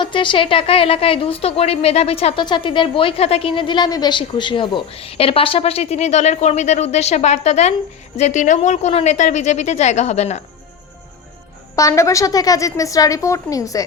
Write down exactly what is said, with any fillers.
হচ্ছে সে টাকা এলাকায় দুস্থ গরিব মেধাবী ছাত্রছাত্রীদের বই খাতা কিনে দিলে আমি বেশি খুশি হব। এর পাশাপাশি তিনি দলের কর্মীদের উদ্দেশ্যে বার্তা দেন যে তৃণমূল কোনো নেতার বিজেপিতে জায়গা হবে না। পাণ্ডবের সাথে কাজিত মিশ্রা, রিপোর্ট নিউজে।